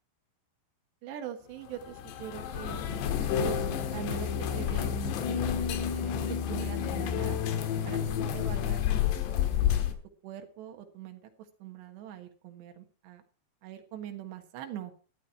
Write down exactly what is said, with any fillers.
Claro, sí, yo te sugiero que, pues, al menos que te den un ritual de adaptación para que no te vayas o tu cuerpo o tu mente acostumbrado a ir comer a a ir comiendo más sano.